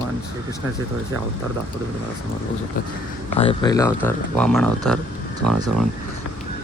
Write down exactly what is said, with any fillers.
भगवान श्रीकृष्णाचे थोडेसे अवतार दाखवतो मी तुम्हाला समोर बघू शकता. हा पहिला अवतार वामन अवतार तुम्हाला समोर